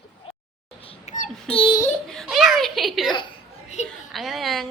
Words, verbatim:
അങ്ങനെ